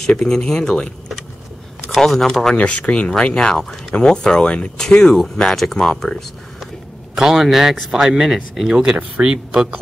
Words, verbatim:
shipping and handling. Call the number on your screen right now, and we'll throw in two magic moppers. Call in the next five minutes, and you'll get a free book.